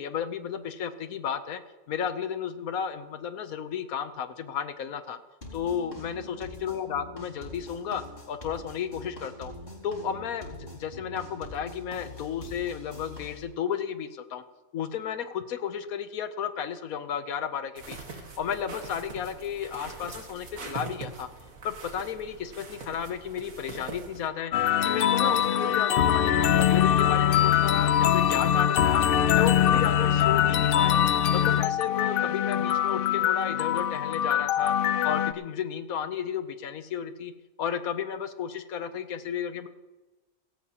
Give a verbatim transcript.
ये मतलब अभी मतलब पिछले हफ्ते की बात है, मेरा अगले दिन उस दिन बड़ा मतलब ना ज़रूरी काम था, मुझे बाहर निकलना था। तो मैंने सोचा कि चलो रात को मैं जल्दी सोऊँगा और थोड़ा सोने की कोशिश करता हूँ। तो अब मैं ज जैसे मैंने आपको बताया कि मैं दो से लगभग डेढ़ से दो बजे के बीच सोता हूँ। उस दिन मैंने खुद से कोशिश करी कि यार थोड़ा पहले सो जाऊँगा ग्यारह बारह के बीच और मैं लगभग साढ़े ग्यारह के आस-पास में सोने के लिए चला भी गया था। पर पता नहीं मेरी किस्मत इतनी ख़राब है कि मेरी परेशानी इतनी ज़्यादा है कि मेरे को ना उस पूरी रात को अगले दिन के बारे में सोचता रहा या फिर क्या कारण था, मैं वो पूरी रात भर सो ही नहीं पाया। मतलब मैं सिर्फ़ कभी मैं बीच में उठ के थोड़ा इधर-उधर टहलने जा रहा था और क्योंकि मुझे नींद तो आ नहीं रही थी, तो बेचैनी सी हो रही थी और कभी मैं बस कोशिश कर रहा था कि कैसे भी करके